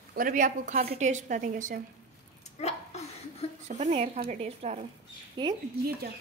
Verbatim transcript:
और अभी आपको खा के टेस्ट बताते हैं कैसे। सब ने यार खा के टेस्ट बता रहा हूँ। ये ये क्या